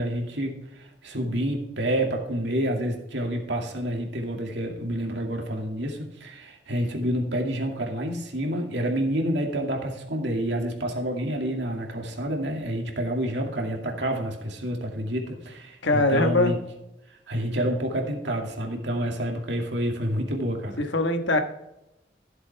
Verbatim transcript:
A gente subia em pé para comer, às vezes tinha alguém passando, a gente teve uma vez que eu me lembro agora falando nisso, a gente subiu no pé de jambo, cara, lá em cima, e era menino, né, então dá para se esconder, e às vezes passava alguém ali na, na calçada, né, a gente pegava o jambo, cara, e atacava nas pessoas, tu acredita? Caramba! Então, a gente, a gente era um pouco atentado, sabe? Então essa época aí foi, foi muito boa, cara. Você falou em tacar.